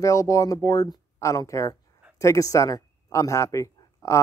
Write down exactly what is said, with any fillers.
available on the board. I don't care. Take a center. I'm happy.